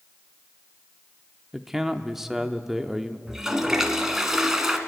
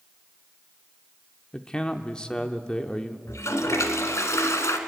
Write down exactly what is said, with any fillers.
It cannot be said that they are universal.